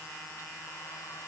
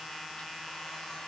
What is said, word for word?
(no speech)